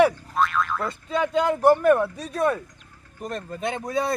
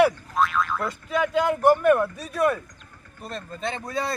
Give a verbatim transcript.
ભ્રષ્ટાચાર ગામમાં વધી જોય તું ભાઈ વધારે બોલાવે